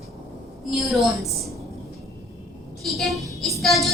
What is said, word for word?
Neurons. ठीक है, इसका जो